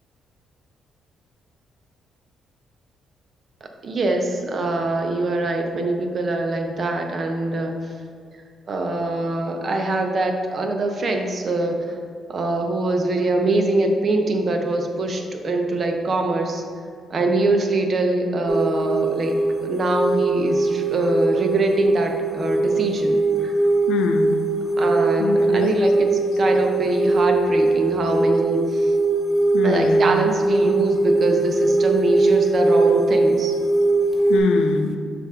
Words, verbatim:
Yes, uh, you are right. Many people are like that, and uh, uh, I have that another friends uh, uh, who was very amazing at painting, but was pushed into like commerce, and years later, uh, like now he is uh, regretting that uh, decision. And I think like it's kind of very heartbreaking how many uh, like talents we lose because the system measures the wrong things. Hmm.